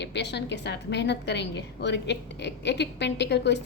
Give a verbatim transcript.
पेशन के साथ मेहनत करेंगे और एक एक एक, एक पेंटिकल को इस